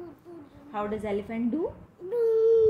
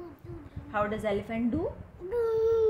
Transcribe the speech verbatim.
How does elephant do?